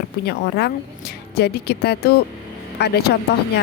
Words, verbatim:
punya orang. Jadi kita tuh ada contohnya